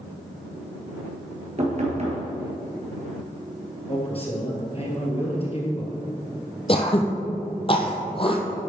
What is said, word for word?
Oh Priscilla, I am unwilling to give you up.